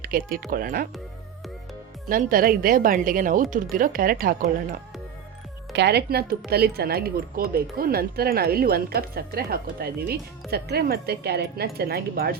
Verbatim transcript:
ಎತ್ತಿಟ್ಕೊಳ್ಳೋಣ. ನಂತರ ಇದೇ ಬಾಣಲೆಗೆ ನಾವು ತುರಿದಿರೋ ಕ್ಯಾರೆಟ್ ಹಾಕೊಳ್ಳೋಣ. ಕ್ಯಾರೆಟ್ನ ತುಪ್ಪದಲ್ಲಿ ಚೆನ್ನಾಗಿ ಹುರ್ಕೋಬೇಕು. ನಂತರ ನಾವಿಲ್ಲಿ ಒಂದು ಕಪ್ ಸಕ್ಕರೆ ಹಾಕೋತಾ ಇದ್ದೀವಿ. ಸಕ್ಕರೆ ಮತ್ತು ಕ್ಯಾರೆಟ್ನ ಚೆನ್ನಾಗಿ ಬಾಡಿಸ್